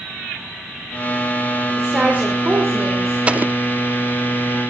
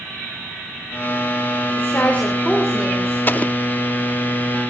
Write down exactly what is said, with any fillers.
Size of pores means